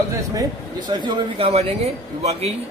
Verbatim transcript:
इसमें ये सर्दियों में भी काम आ जाएंगे बाकी